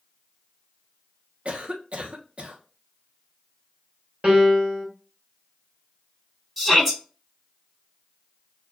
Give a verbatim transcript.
Shit!